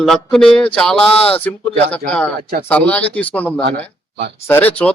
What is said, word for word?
Luck ని చాలా simple గా సరదాగా తీసుకుంటుంది సరే చూద్దాం.